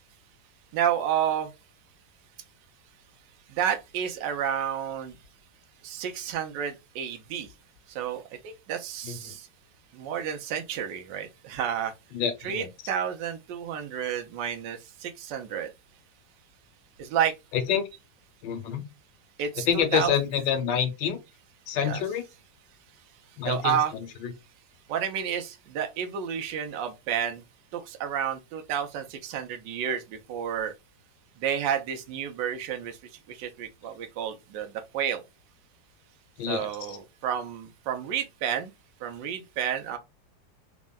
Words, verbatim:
Now, uh, that is around six hundred A D. So I think Mhm. that's more than century, right? Uh, That, yes. three thousand two hundred minus six hundred is like I think, mhm. I it's think it is two thousand. in, in the nineteenth century. Yes. No, nineteenth uh, century. what I mean is the evolution of band took around two thousand six hundred years before they had this new version, which, which, which is we- what we call the, the quail. Yes. So from from reed pen, from reed pen, uh,